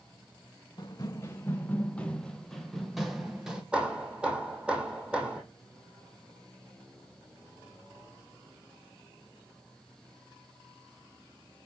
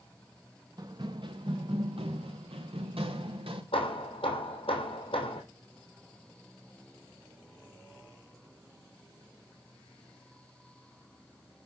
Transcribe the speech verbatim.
(no speech)